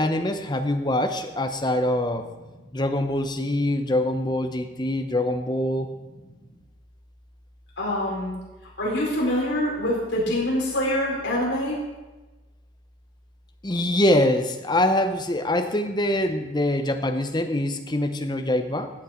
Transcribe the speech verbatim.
animes have you watched aside of Dragon Ball Z, Dragon Ball G T, Dragon Ball? Are you familiar with the Demon Slayer anime? Yes, I have. se- I think the the Japanese name is Kimetsu no Yaiba.